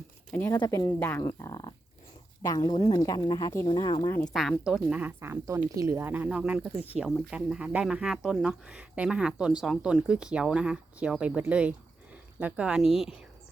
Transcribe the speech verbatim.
อันนี้ก็จะเป็นด่างด่างลุ้นเหมือนกันนะคะที่นูน่าเอามาเนี่ยสามต้นนะคะสามต้นที่เหลือนะนอกนั้นก็คือเขียวเหมือนกันนะคะได้มาห้าต้นเนาะได้มาหาต้นสองต้นคือเขียวนะคะเขียวไปเบิดเลยแล้วก็อันนี้